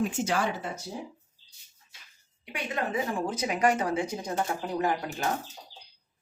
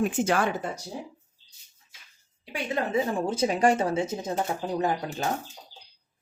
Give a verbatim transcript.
Mixie jar எடுத்தாச்சு. இப்போ இதில் வந்து நம்ம உரிச்ச வெங்காயத்தை வந்து சின்ன சின்னதாக கட் பண்ணி உள்ளே ஆட் பண்ணிக்கலாம்.